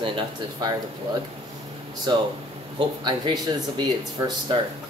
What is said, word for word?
enough to fire the plug. So hope I'm pretty sure this will be its first start.